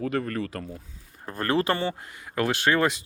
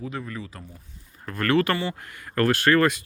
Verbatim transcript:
буде в лютому. В лютому лишилось